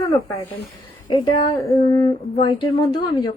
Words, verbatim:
pattern, এটা হোয়াইটের মধ্যেও আমি যখন